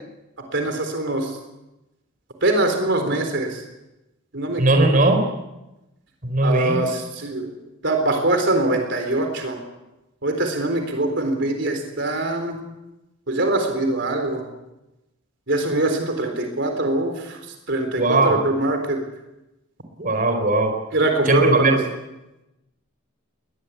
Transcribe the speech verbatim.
apenas hace unos, apenas unos meses, si no me No, no, equivoco. no. No Ah, vi. sí, da- bajó hasta noventa y ocho. Ahorita, si no me equivoco, Nvidia está, pues ya habrá subido algo. Ya subió a ciento treinta y cuatro, uff, treinta y cuatro de Wow. pre-market. Wow, wow. Era Che, comprado pero a cuando... ver,